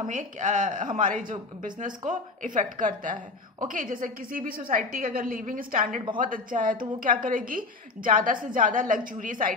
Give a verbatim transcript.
हमें आ, हमारे जो बिजनेस को इफेक्ट करता है। ओके okay, जैसे किसी भी सोसाइटी का अगर लिविंग स्टैंडर्ड बहुत अच्छा है तो वो क्या करेगी, ज्यादा से ज्यादा लग्जूरियस